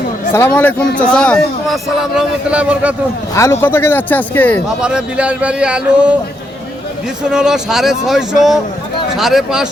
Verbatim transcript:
সালাম আলাইকুম চাচা। ওয়ালাইকুম আসসালাম রাহমাতুল্লাহি ওয়া বারাকাতুহু। আলু কত কে যাচ্ছে আজকে? বাবারে বিলাসবাড়ি আলু দিছুন হলো সাড়ে ছয়শো, সাড়ে পাঁচশো।